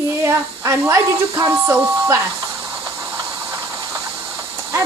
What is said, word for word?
Yeah, and why did you come so fast?